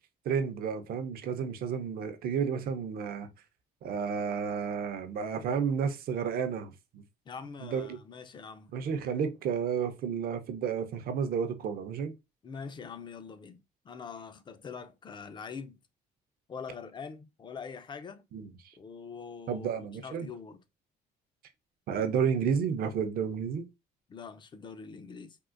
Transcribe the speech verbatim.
ترند بقى، فاهم؟ مش لازم مش لازم تجيب لي مثلا آه بقى، فاهم؟ ناس غرقانه يا عم ده. ماشي يا عم. ماشي، خليك آه، في ال... في الد... في الخمس دوريات الكبرى. ماشي. ماشي يا عم، يلا بينا. انا اخترت لك آه، لعيب، ولا غرقان ولا اي حاجه، ماشي. هبدأ انا. ومش عارف ماشي. تجيبه برضه. آه، الدوري الانجليزي، بيلعب في الدوري الانجليزي. لا، مش في الدوري الانجليزي.